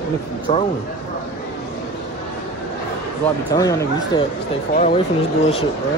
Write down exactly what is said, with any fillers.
What if you trolling? Do I be telling y'all niggas, stay, stay far away from this bullshit, bro.